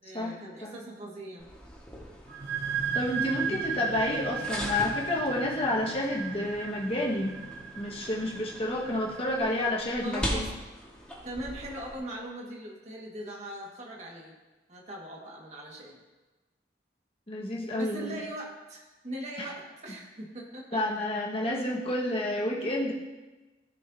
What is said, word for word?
صح، كان صح. إحساسها فظيع. طب انتي ممكن تتابعيه اصلا، على فكرة هو نازل على شاهد مجاني، مش مش باشتراك، انا بتفرج عليه على شاهد مجاني. خلاص، تمام، حلو أوي المعلومة دي اللي قُلتها لي دي، ده هاتفرّج عليه، هاتابعه بقى من على شاهد. لذيذ بس قوي نلاقي يعني. وقت، نلاقي وقت. لا انا انا لازم كل ويك اند